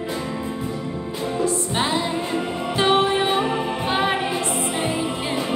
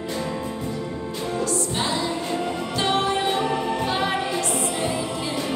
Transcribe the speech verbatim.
Smile, though your heart is sinking.